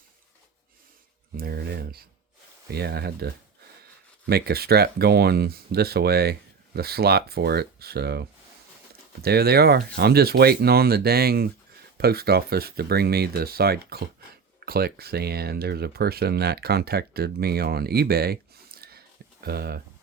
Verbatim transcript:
And there it is. But yeah, I had to make a strap going this way, the slot for it. So, but there they are. I'm just waiting on the dang post office to bring me the side cl clicks. And there's a person that contacted me on eBay. Uh,